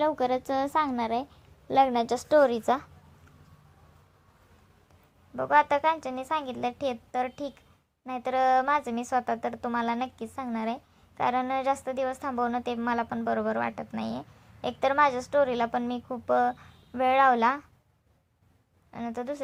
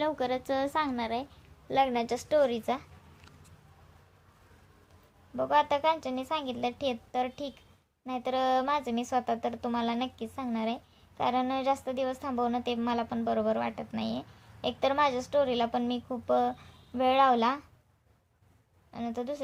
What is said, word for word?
लवकरच सांगणार आहे लग्नाच्या स्टोरीचा. बघू आता कांचनने सांगितलं ठीक तर ठीक, नाहीतर माझं मी स्वतः तर तुम्हाला नक्कीच सांगणार आहे. कारण जास्त दिवस थांबवणं ते मला पण बरोबर वाटत नाही आहे. एकतर माझ्या स्टोरीला पण मी खूप वेळ लावला आणि आता दुसरं